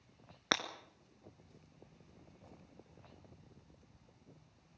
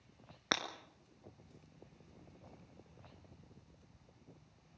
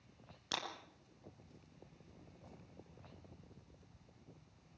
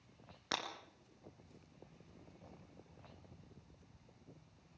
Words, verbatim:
(no speech)